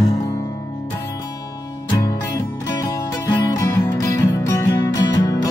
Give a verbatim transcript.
(no speech)